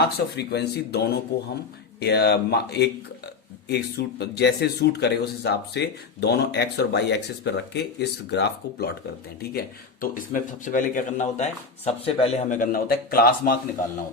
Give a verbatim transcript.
Marks और frequency दोनों को हम एक एक सूट जैसे सूट करे उस हिसाब से दोनों एक्स और वाई एक्सिस पर रख के इस ग्राफ को प्लॉट करते हैं। ठीक है, तो इसमें सबसे पहले क्या करना होता है, सबसे पहले हमें करना होता है क्लास मार्क निकालना होता है।